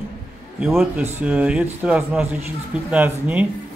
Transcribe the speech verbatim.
И вот этот страз у нас через пятнадцать дней.